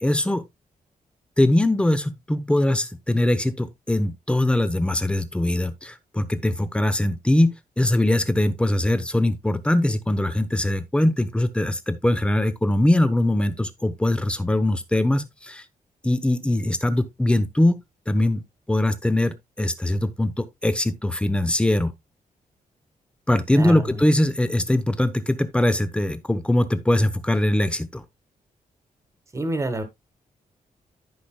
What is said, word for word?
Eso teniendo eso, tú podrás tener éxito en todas las demás áreas de tu vida, porque te enfocarás en ti. Esas habilidades que también puedes hacer son importantes y cuando la gente se dé cuenta, incluso te, hasta te pueden generar economía en algunos momentos o puedes resolver unos temas y, y- y estando bien tú, también podrás tener hasta cierto punto éxito financiero. Partiendo de lo que tú Claro. dices, e- está importante. ¿Qué te parece? Te- cómo, cómo te puedes enfocar en el éxito? Sí, mira, la